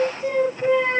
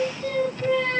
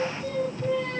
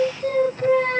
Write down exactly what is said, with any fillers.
surprise.